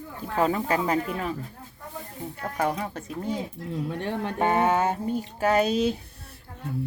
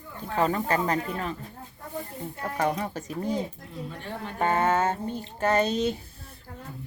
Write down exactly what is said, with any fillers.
กินข้าวน้ำกันบ้านพี่น้องกับข้าวเฮาก็สิมีปลามีไก่